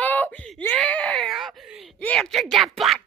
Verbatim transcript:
Yeah! Yeah, drink that butt!